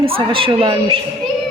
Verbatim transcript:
Savaşıyorlarmış.